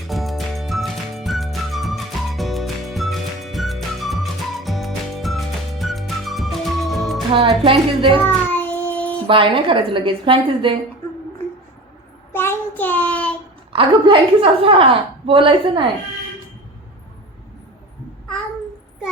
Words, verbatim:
हाय flying kiss दे. Bye नाही करायचं लगेच. फ्लाइंग किस दे. अगं फ्लाइंग किस असा बोलायचं नाही.